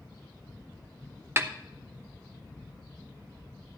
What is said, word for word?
(no speech)